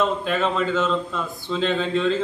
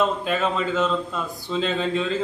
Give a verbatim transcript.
ತ್ಯಾಗ ಮಾಡಿದವರಂತ ಸೋನಿಯಾ ಗಾಂಧಿ ಅವರಿಗೆ